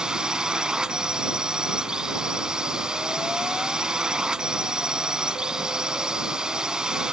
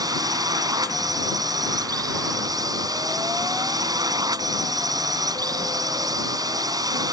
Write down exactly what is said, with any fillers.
(no speech)